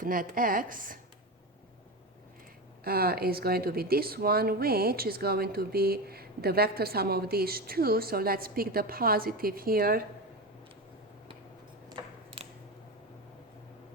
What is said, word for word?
net x uh, is going to be this one, which is going to be the vector sum of these two. So let's pick the positive here.